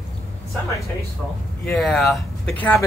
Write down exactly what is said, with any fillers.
Semi-tasteful. Yeah, the cabin